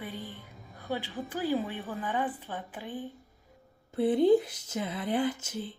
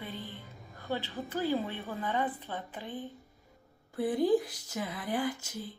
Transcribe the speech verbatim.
пиріг, хоч готуємо його на раз, два, три. Пиріг ще гарячий,